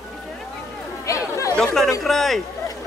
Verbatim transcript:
Don't cry, don't cry.